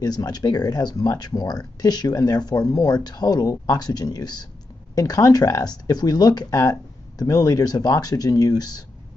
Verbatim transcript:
is much bigger. It has much more tissue and therefore more total oxygen use. In contrast, if we look at the milliliters of oxygen use